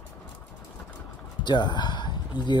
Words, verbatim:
자, 이게